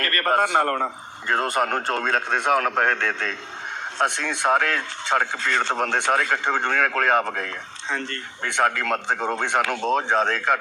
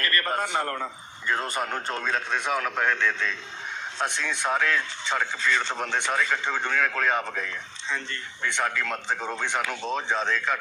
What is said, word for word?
ਧਰਨਾ ਲਾਉਣਾ। ਜਦੋਂ ਸਾਨੂੰ ਚੌਵੀ ਲੱਖ ਦੇ ਹਿਸਾਬ ਨਾਲ ਪੈਸੇ ਦੇਤੇ, ਅਸੀਂ ਸਾਰੇ ਸੜਕ ਪੀੜਤ ਬੰਦੇ ਸਾਰੇ ਇਕੱਠੇ ਯੂਨੀਅਨ ਕੋਲੇ ਆਪ ਗਏ ਆ। ਹਾਂਜੀ, ਵੀ ਸਾਡੀ ਮਦਦ ਕਰੋ, ਵੀ ਸਾਨੂੰ ਬਹੁਤ ਜ਼ਿਆਦਾ ਘੱਟ